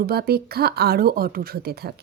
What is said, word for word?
পূর্বাপেক্ষা আরও অটুট হতে থাকে।